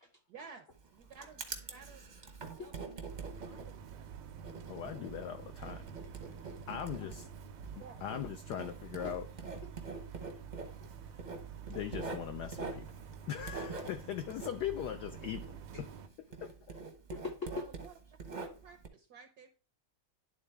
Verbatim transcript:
Yes, you gotta, you gotta. Oh, I do that all the time. I'm just, I'm just trying to figure out. They just want to mess with people. Some people are just evil. Purpose, right? They